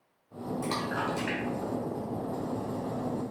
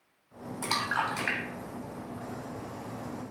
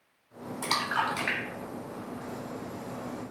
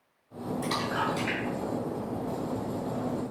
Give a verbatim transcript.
(no speech)